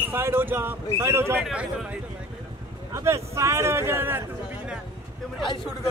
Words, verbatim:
Side हो जा, side हो जा। अबे साइड हो जा ना तू भी ना, तुम शूट